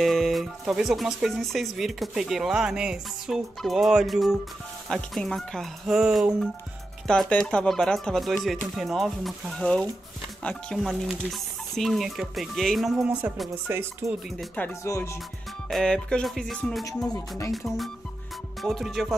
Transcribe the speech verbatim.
É, talvez algumas coisinhas vocês viram que eu peguei lá, né? Suco, óleo, aqui tem macarrão, que tá, até tava barato, tava dois reais e oitenta e nove centavos o macarrão. Aqui uma linguicinha que eu peguei. Não vou mostrar pra vocês tudo em detalhes hoje, é, porque eu já fiz isso no último vídeo, né? Então, outro dia eu faço